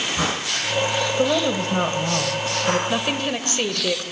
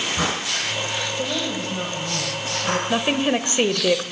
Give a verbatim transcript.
The letter was not long, but nothing can exceed the